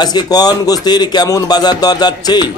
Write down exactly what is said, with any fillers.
আজকে কোন গোস্তের কেমন বাজার দর যাচ্ছে?